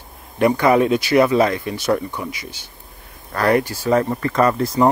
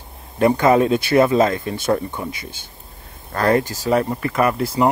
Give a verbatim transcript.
Them call it the tree of life in certain countries. Alright, just like me pick off this now.